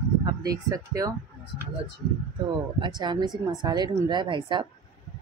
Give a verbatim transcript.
आप देख सकते हो। तो अचार में सिर्फ मसाले ढूंढ रहा है भाई साहब।